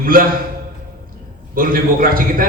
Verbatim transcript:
Jumlah bonus demografi kita